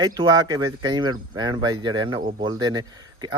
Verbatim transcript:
ਇੱਥੋਂ ਆ ਕੇ ਵਿੱਚ ਕਈ ਵਾਰ ਭੈਣ ਭਾਈ ਜਿਹੜੇ ਨੇ ਉਹ ਬੋਲਦੇ ਨੇ ਕਿ